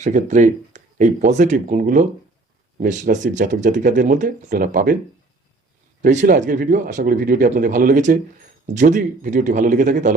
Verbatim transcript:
সেক্ষেত্রে এই পজিটিভ গুণগুলো মেষ রাশির জাতক জাতিকাদের মধ্যে আপনারা পাবেন। তো এই ছিল আজকের ভিডিও। আশা করি ভিডিওটি আপনাদের ভালো লেগেছে। যদি ভিডিওটি ভালো লেগে থাকে তাহলে